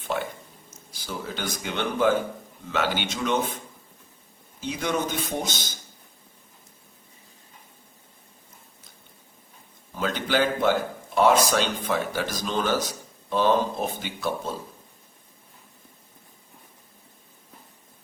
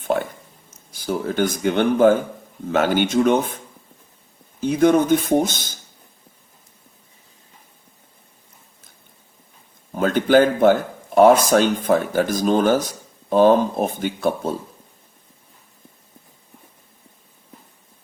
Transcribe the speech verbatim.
phi. So it is given by magnitude of either of the force multiplied by r sine phi, that is known as arm of the couple.